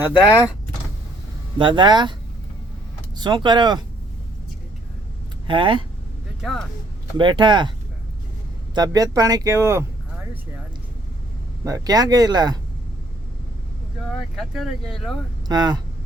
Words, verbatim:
દાદા દાદા શું કરો હે બેઠા તબિયત પાણી કેવો ક્યાં ગયેલા ખેતરે ગયેલો હા